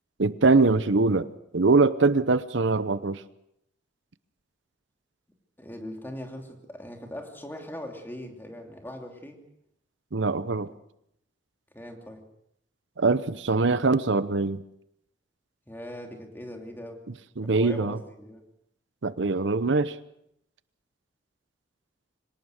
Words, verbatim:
التانية مش الأولى، الأولى ابتدت ألف وتسعمية وأربعتاشر. التانية خلصت، هي كانت ألف وتسعمية حاجة وعشرين تقريبا، يعني واحد وعشرين. لا غلط. كام طيب؟ ألف وتسعمية وخمسة وأربعين. يا دي كانت ايه ده، بعيدة أوي. كانت قريبة بعيدة. قصدي. لا يا راجل ماشي.